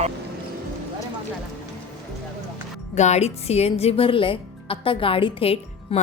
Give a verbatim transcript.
गाडीत C N G भरलंय, आता गाडी थेट